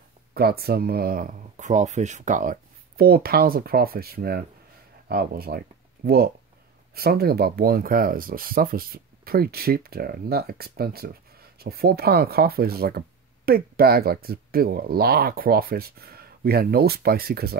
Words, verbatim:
got some uh, crawfish. Got like four pounds of crawfish, man. I was like, whoa. Something about boiling crab is the stuff is pretty cheap there, not expensive. So four pound of crawfish is like a big bag, like this big, a lot of crawfish. We had no spicy because